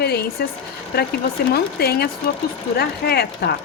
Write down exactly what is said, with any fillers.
referências para que você mantenha a sua costura reta.